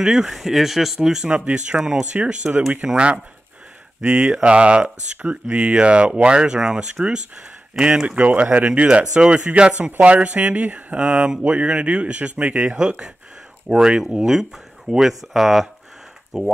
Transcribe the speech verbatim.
do is just loosen up these terminals here so that we can wrap the uh, screw the uh, wires around the screws, and go ahead and do that. So if you've got some pliers handy, um, what you're going to do is just make a hook or a loop with uh,